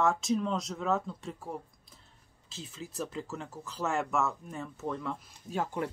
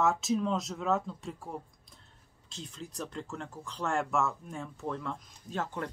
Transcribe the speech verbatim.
način može vjerojatno preko kiflica, preko nekog hleba, nemam pojma. Jako lep